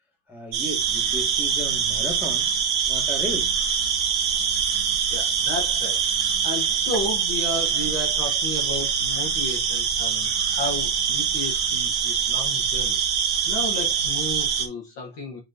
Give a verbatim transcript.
Uh, yes, U P S C is a marathon, not a race. Yeah, that's right. And so we are we were talking about motivations and how U P S C is long journey. Now let's move to something